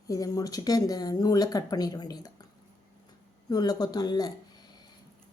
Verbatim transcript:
இதை முடிச்சுட்டு இந்த நூலை கட் பண்ணிட வேண்டியது. நூலில் கொத்தோம்ல